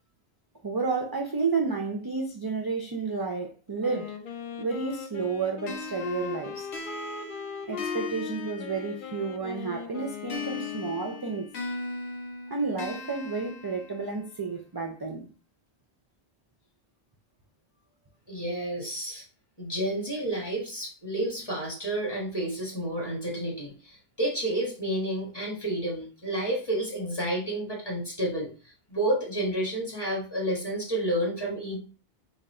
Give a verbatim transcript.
Overall, I feel the nineties generation li- lived very slower but steadier lives. Expectations was very few and happiness came from small things, and life felt very predictable and safe back then. Yes, Gen Z lives lives faster and faces more uncertainty. They chase meaning and freedom. Life feels exciting but unstable. Both generations have uh, lessons to learn from each.